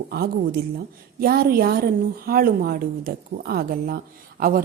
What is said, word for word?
ಆಗುವುದಿಲ್ಲ, ಯಾರು ಯಾರನ್ನು ಹಾಳು ಮಾಡುವುದಕ್ಕೂ ಆಗಲ್ಲ. ಅವರ